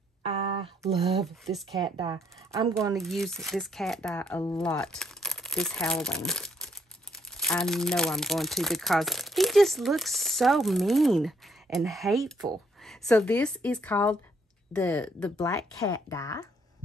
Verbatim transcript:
I love this cat die. I'm going to use this cat die a lot this Halloween. I know I'm going to because he just looks so mean and hateful. So this is called the, the Black Cat die.